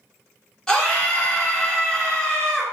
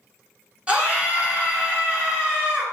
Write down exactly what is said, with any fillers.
(no speech)